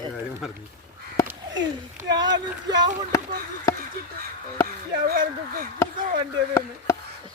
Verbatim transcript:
ഞാൻ